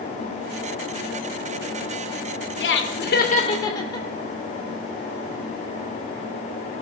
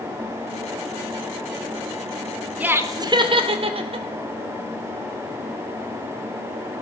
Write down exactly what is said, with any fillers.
Yes!